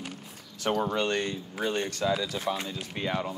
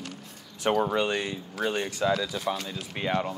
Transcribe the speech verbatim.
So we're really, really excited to finally just be out on